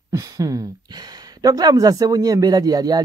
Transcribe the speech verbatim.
Doctor Musa Sebunye embeera gye yali